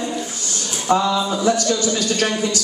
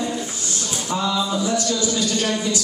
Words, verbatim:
Um, let's go to Mister Jenkins.